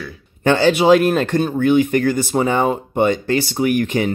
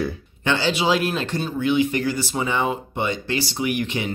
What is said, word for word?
Now, edge lighting, I couldn't really figure this one out, but basically you can